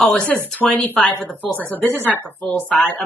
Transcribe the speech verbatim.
Oh, it says twenty-five for the full size. So this is not the full size.